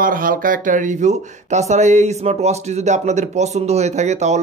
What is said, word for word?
আর হালকা একটা রিভিউ। তাছাড়া এই স্মার্ট ওয়াচটি যদি আপনাদের পছন্দ হয়ে থাকে তাহলে